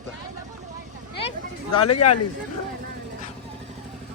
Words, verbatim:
झाले की आली